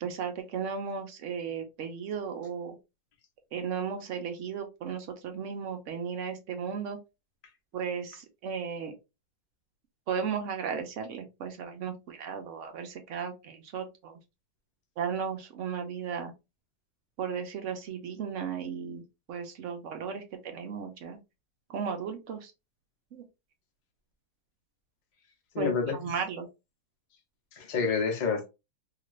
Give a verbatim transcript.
pesar de que no hemos eh, pedido o eh, no hemos elegido por nosotros mismos venir a este mundo, pues eh, podemos agradecerles pues habernos cuidado, haberse quedado con nosotros, darnos una vida, por decirlo así, digna y pues los valores que tenemos ya como adultos, Sí, la pues verdad que tomarlo. se agradece bastante.